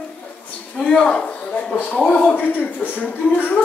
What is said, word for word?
Ja, das Steuergesetz, das sind die nicht